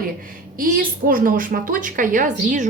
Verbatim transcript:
І з кожного шматочка я зріжу